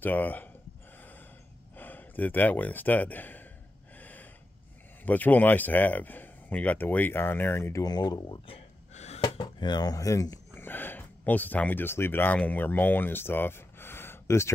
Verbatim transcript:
uh, did it that way instead. But it's real nice to have when you got the weight on there and you're doing loader work. You know, and most of the time we just leave it on when we're mowing and stuff. This